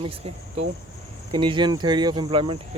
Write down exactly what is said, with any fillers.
के तो केनेजियन theory of employment